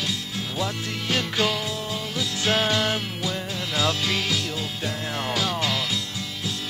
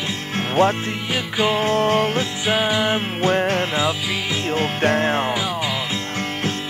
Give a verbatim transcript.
What do you call a time when I feel down?